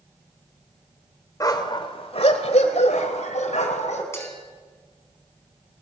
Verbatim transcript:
(no speech)